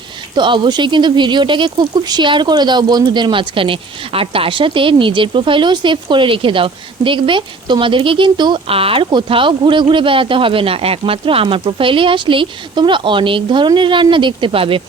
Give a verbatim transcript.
তো অবশ্যই কিন্তু ভিডিওটাকে খুব খুব শেয়ার করে দাও বন্ধুদের মাঝখানে, আর তার সাথে নিজের প্রোফাইলেও সেভ করে রেখে দাও। দেখবে তোমাদেরকে কিন্তু আর কোথাও ঘুরে ঘুরে বেড়াতে হবে না, একমাত্র আমার প্রোফাইলে আসলেই তোমরা অনেক ধরনের রান্না দেখতে পাবে।